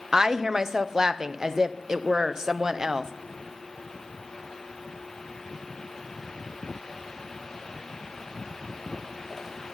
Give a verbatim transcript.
I hear myself laughing as if it were someone else.